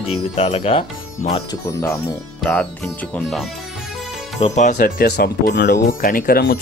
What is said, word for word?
జీవితాలుగా మార్చుకుందాము. ప్రార్థించుకుందాం. కృపా సత్య సంపూర్ణుడవు, కనికరము